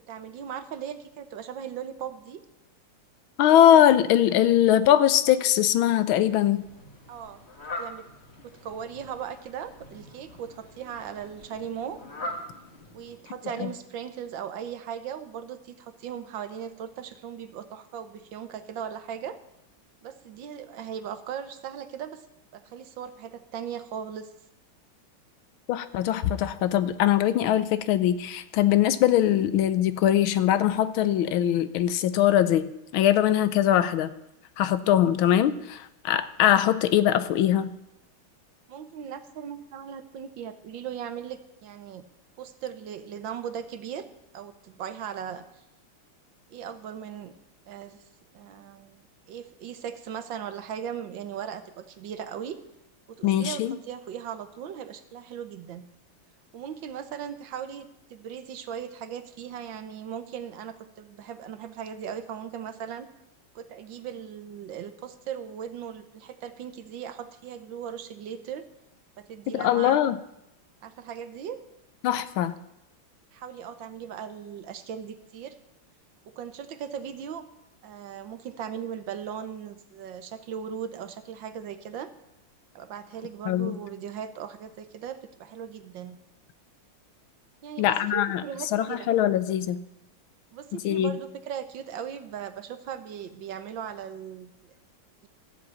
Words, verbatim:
تعمليهم، عارفه اللي هي الكيكه بتبقى شبه اللولي بوب دي. اه، البوب ستيكس اسمها تقريبا. اه تعمل وتكوريها بقى كده الكيك وتحطيها على الشاليمو، وتحطي عليهم سبرينكلز او اي حاجه، وبرضه تيجي تحطيهم حوالين التورته، شكلهم بيبقى تحفه وبفيونكه كده ولا حاجه. بس دي هيبقى افكار سهله كده، بس هتخلي الصور في حته تانية خالص. تحفة تحفة تحفة. طب أنا عجبتني أوي الفكرة دي. طب بالنسبة لل... للديكوريشن، بعد ما أحط ال... ال... الستارة دي، أنا جايبة منها كذا واحدة، هحطهم تمام. أ- أحط إيه بقى فوقيها؟ ممكن نفس المستوى اللي هتكوني فيها تقولي له يعمل لك يعني بوستر ل- لدامبو ده كبير، او تطبعيها على ايه اكبر من آه، س- آه، ايه ايه ستة مثلا ولا حاجه، يعني ورقه تبقى كبيره قوي، وتقصيها ماشي. وتحطيها فوقيها على طول، هيبقى شكلها حلو جدا. وممكن مثلا تحاولي تبرزي شويه حاجات فيها، يعني ممكن انا كنت بحب انا بحب الحاجات دي قوي، فممكن مثلا كنت اجيب ال- البوستر وودنه الحته البينك دي احط فيها جلو وارش جليتر فتدي لمعه. الله. عارفه الحاجات دي. تحفة. حاولي اه تعملي بقى الاشكال دي كتير. وكنت شفت كذا فيديو، آه، ممكن تعملي من البالون شكل ورود او شكل حاجه زي كده، ابقى ابعتها لك برضو فيديوهات او حاجات زي كده بتبقى حلوه جدا. يعني لا، بصي في أنا تكنولوجيات الصراحة كتيره. حلوة لذيذة. بصي في انتي. برضو فكره كيوت قوي ب- بشوفها بي بيعملوا على